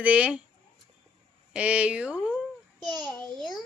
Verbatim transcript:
ఇది ఏయు